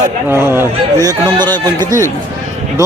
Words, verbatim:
एक नंबर आहे पण किती